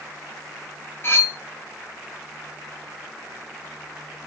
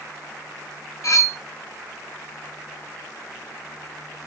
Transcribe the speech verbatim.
(no speech)